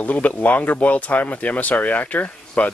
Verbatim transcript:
A little bit longer boil time with the M S R reactor, but